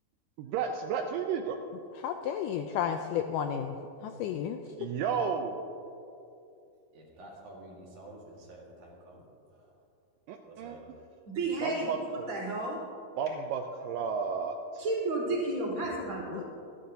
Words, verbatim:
Blacks, Blacks, what do you do? How dare you try and slip one in? I see you. Yo! If that's how really sounds when certain time come. Behave, what the hell? Bomba clock. Keep your dick in your pants, man.